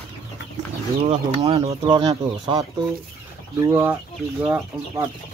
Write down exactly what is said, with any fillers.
Aduh, lumayan dapat telurnya tuh. Satu, dua, tiga, empat.